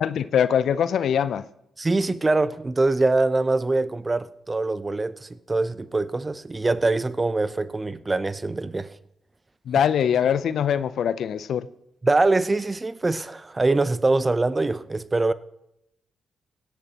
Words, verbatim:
Antes, pero cualquier cosa me llamas. Sí, sí, claro. Entonces ya nada más voy a comprar todos los boletos y todo ese tipo de cosas y ya te aviso cómo me fue con mi planeación del viaje. Dale, y a ver si nos vemos por aquí en el sur. Dale, sí, sí, sí, pues ahí nos estamos hablando yo. Espero